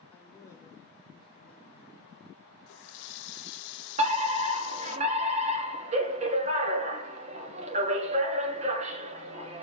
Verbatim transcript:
This is a violence. Await further instructions.